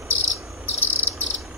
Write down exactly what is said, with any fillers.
(no speech)